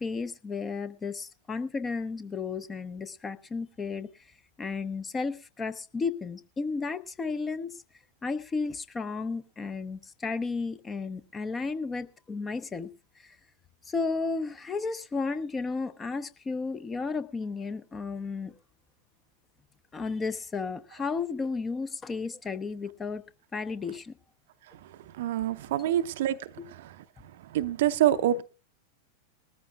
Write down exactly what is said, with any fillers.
pace where this confidence grows and distraction fade and self trust deepens. In that silence, I feel strong and steady and aligned with myself. So I just want, you know, ask you your opinion um, on this. Uh, how do you stay steady without validation? Uh, for me, it's like it, there's a op-